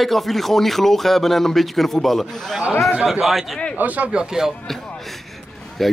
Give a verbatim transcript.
Kijken of jullie gewoon niet gelogen hebben en een beetje kunnen voetballen. Oh, snap je al, kill.